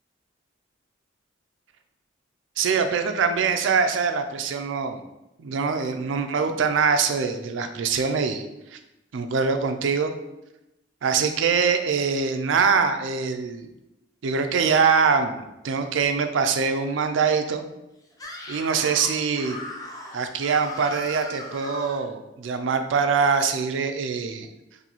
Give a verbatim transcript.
Sí, yo pienso también esa, esa de la presión, no, no, eh, no me gusta nada eso de, de las presiones y concuerdo contigo. Así que, eh, nada, el- yo creo que ya tengo que irme, pasé un mandadito y no sé si aquí a un par de días te puedo llamar para seguir eh,